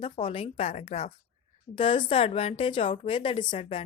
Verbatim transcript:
the following paragraph. Thus, the advantage outweigh the disadvantage.